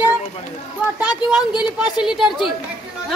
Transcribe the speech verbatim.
टाकी वाहून गेली पाचशे लिटरची।